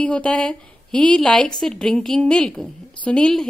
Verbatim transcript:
होता है he likes drinking milk. Sunil